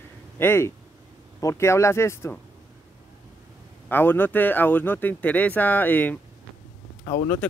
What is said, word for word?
Hey, ¿por qué hablas esto? A vos no te, a vos no te interesa, eh, a vos no te